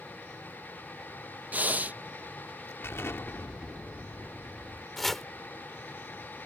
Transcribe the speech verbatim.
(no speech)